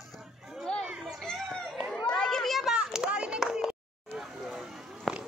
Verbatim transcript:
Lagi dia, Pak. Lari nih ke sini.